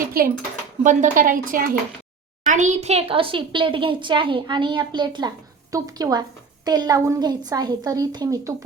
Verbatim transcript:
Flame बंद करायची आहे आणि इथे एक अशी प्लेट घ्यायची आहे आणि या प्लेटला तूप किंवा तेल लावून घ्यायचं आहे. तर इथे मी तूप